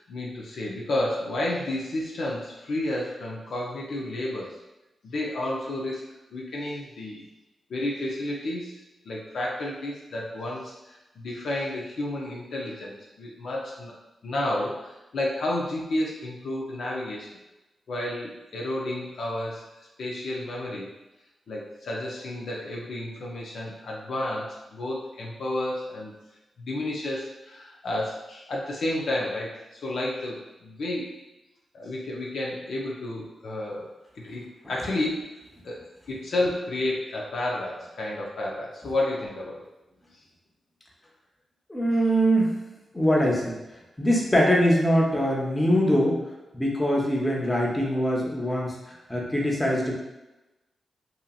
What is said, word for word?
mean to say, because while these systems free us from cognitive labors, they also risk weakening the very facilities like faculties that once defined human intelligence with much n- now, like how GPS improved navigation while eroding our s- spatial memory, like suggesting that every information advance both empowers and diminishes us at the same time, right? So like the way uh, we can we can able to uh, it, it actually uh, itself create a paradox, kind of paradox. So what do you think about it? Mm, what I say. This pattern is not uh, new though, because even writing was once uh, criticized